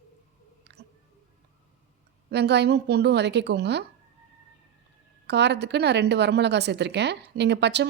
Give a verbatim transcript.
வெங்காயமும் பூண்டும் வதக்கிக்கோங்க. காரத்துக்கு நான் ரெண்டு வரமிளகாய் சேர்த்துருக்கேன். நீங்கள் பச்சை